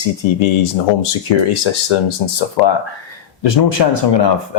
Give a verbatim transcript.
C C T Vs and home security systems and stuff like that. There's no chance I'm going to have